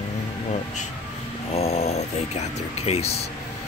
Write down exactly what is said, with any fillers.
Watch. Oh, they got their case.